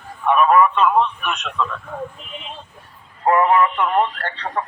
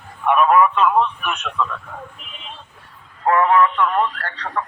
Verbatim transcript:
আর বড় তরমুজ দুইশত টাকা, বড় বড় তরমুজ একশত